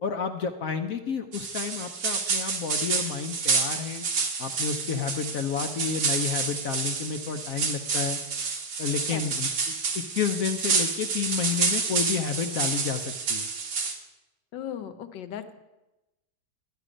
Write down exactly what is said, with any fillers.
और आप जब पाएँगे कि उस टाइम आपका अपने आप बॉडी और माइंड तैयार है, आपने उसकी हैबिट डलवा दी है, नई हैबिट डालने के में थोड़ा टाइम लगता है, लेकिन करेक्ट। इक्कीस दिन से लेके तीन महीने में कोई भी हैबिट डाली जा सकती है। ओह! Okay that